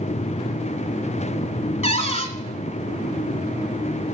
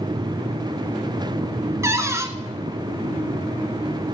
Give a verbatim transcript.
(no speech)